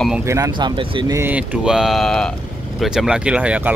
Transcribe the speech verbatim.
Kemungkinan sampai sini dua dua jam lagi lah ya kalau